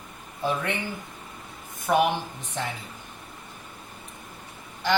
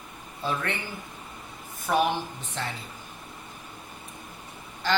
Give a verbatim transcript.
a ring from Busani.